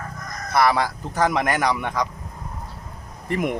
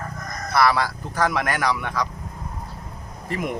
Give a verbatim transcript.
พามาทุกท่านมาแนะนำนะครับพี่หมู